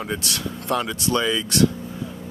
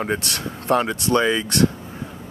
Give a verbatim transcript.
Found its, found its legs.